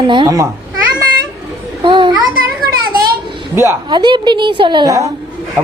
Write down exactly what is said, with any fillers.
ஆமா ஆமா அவ தொட கூடாது அது எப்படி நீ சொல்லலாம்?